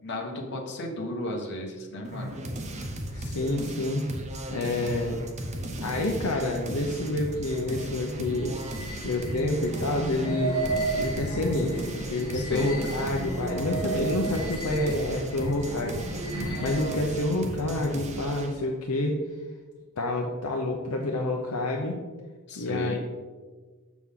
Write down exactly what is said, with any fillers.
Naruto pode ser duro às vezes, né, mano? Sim, sim. É, aí, cara, nesse meio que, nesse meio que meu tempo e tal, ele, ele quer ser ninja. Ele quer ser o Sei. Hokage, mas não sabe, ele não sabe que vai é ser o Hokage. Mas ele quer ser o Hokage, pá, não sei o que. Tá, tá louco pra virar Hokage. E Sei. aí,